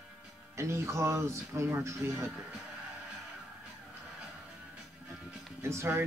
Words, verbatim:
And he calls Omar Tree Hugger. And sorry